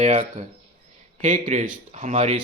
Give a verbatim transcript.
दया कर। हे कृष्ण, हमारी